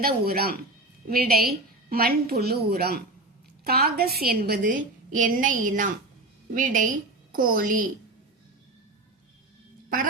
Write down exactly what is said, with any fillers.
உரம். விடை மண்புழு உரம். காகஸ் என்பது என்ன இனம்? விடை கோழி.